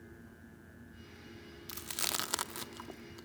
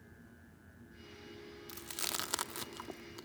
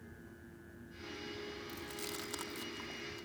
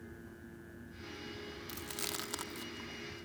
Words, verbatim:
(no speech)